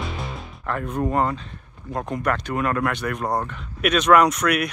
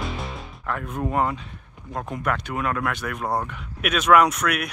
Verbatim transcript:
Hi everyone, welcome back to another matchday vlog. It is round three